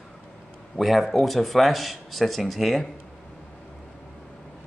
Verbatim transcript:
We have auto flash settings here.